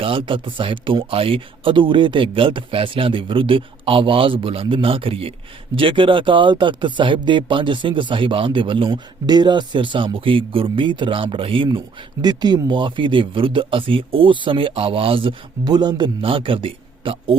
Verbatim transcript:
ਅਕਾਲ ਤਖਤ ਸਾਹਿਬ ਤੋਂ ਆਏ ਅਧੂਰੇ ਤੇ ਗਲਤ ਫੈਸਲਿਆਂ ਦੇ ਵਿਰੁੱਧ ਆਵਾਜ਼ ਬੁਲੰਦ ਨਾ ਕਰੀਏ। ਜੇਕਰ ਅਕਾਲ ਤਖਤ ਸਾਹਿਬ ਦੇ ਪੰਜ ਸਿੰਘ ਸਾਹਿਬਾਨ ਦੇ ਵੱਲੋਂ ਡੇਰਾ ਸਿਰਸਾ ਮੁਖੀ ਗੁਰਮੀਤ ਰਾਮ ਰਹੀਮ ਨੂੰ ਦਿੱਤੀ ਮੁਆਫੀ ਦੇ ਵਿਰੁੱਧ ਅਸੀਂ ਉਸ ਸਮੇਂ ਆਵਾਜ਼ ਬੁਲੰਦ ਨਾ ਕਰਦੇ ਤਾਂ